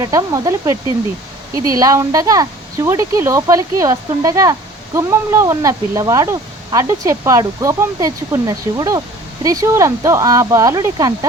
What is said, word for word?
మొదలుపెట్టింది. ఇది ఇలా ఉండగా శివుడికి లోపలికి వస్తుండగా గుమ్మంలో ఉన్న పిల్లవాడు అడ్డు చెప్పాడు. కోపం తెచ్చుకున్న శివుడు త్రిశూలంతో ఆ బాలుడి కంఠం